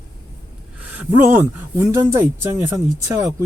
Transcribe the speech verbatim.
물론 운전자 입장에선 이 차